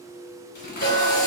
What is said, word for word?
(no speech)